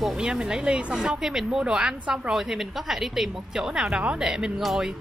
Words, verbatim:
vụ nha, mình lấy ly xong sau khi mình mua đồ ăn xong rồi thì mình có thể đi tìm một chỗ nào đó để mình ngồi